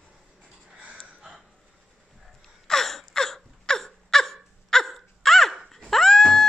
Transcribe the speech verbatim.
(no speech)